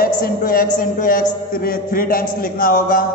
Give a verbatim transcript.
X into x into x three times लिखना होगा।